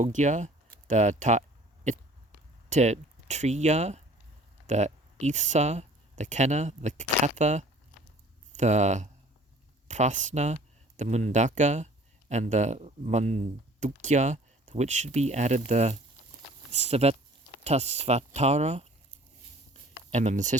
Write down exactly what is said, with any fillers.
the Ta'itria, the Isa, the Kena, the Katha, the Prasna, the Mundaka, and the Mandukya, to which should be added the Savatasvatara. M M's history.